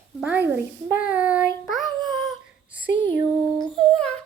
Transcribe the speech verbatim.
Bye പറയും. Bye. See you.